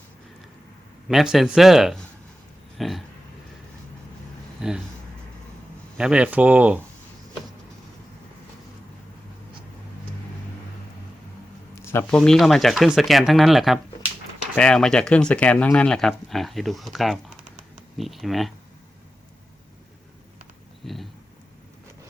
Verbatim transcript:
map sensor map เอ โฟร์ ศัพท์พวกนี้ก็มาจากเครื่องสแกนทั้งนั้นแหละครับแปลออกมาจากเครื่องสแกนทั้งนั้นแหละครับอ่ะให้ดูคร่าวๆนี่เห็นไหม